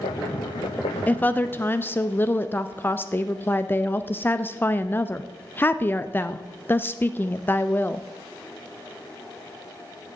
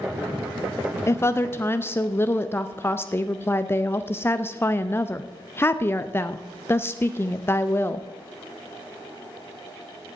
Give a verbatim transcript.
If other times so little it doth cost thee, replied they all, to satisfy another, happy art thou, thus speaking at thy will.